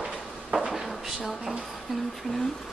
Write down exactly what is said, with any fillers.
I hope shelving in them for now.